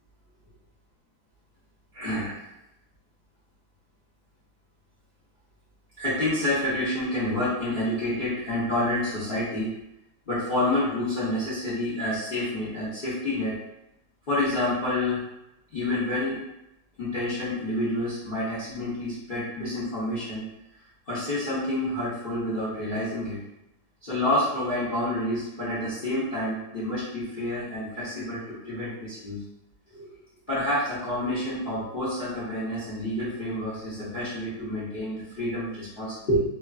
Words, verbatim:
I think self regulation can work in educated and tolerant society, but formal rules are necessary as safe net, as safety net. For example, even well intentioned individuals might accidentally spread misinformation or say something hurtful without realizing it. So, laws provide boundaries, but at the same time, they must be fair and flexible to prevent misuse. Perhaps a combination of both self awareness and legal frameworks is the best way to maintain the freedom responsibly.